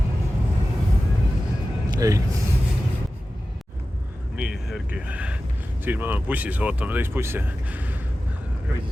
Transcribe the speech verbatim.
ei. nii, Erki, siis me oleme bussis, ootame teist bussi.